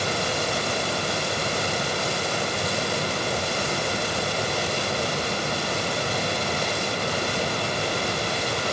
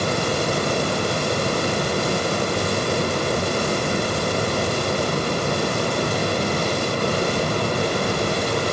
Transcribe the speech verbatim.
(no speech)